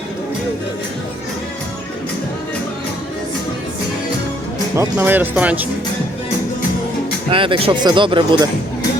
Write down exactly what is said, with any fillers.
От новий ресторанчик. Знаєте, якщо все добре буде,